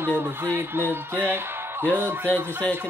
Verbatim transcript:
Do the sequence check. Do such a second.